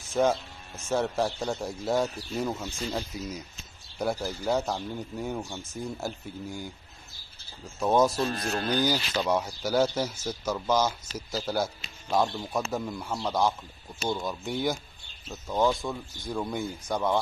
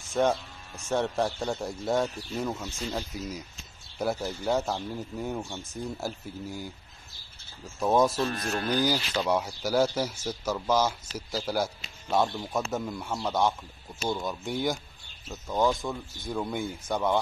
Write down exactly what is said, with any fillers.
السعر بتاع التلات عجلات اتنين وخمسين الف جنيه. تلات عجلات عاملين اتنين وخمسين الف جنيه. للتواصل زيرو مية سبعة واحد تلاتة ستة أربعة ستة تلاتة. العرض مقدم من محمد عقل، قطور غربية. للتواصل زيرو مية سبعة واحد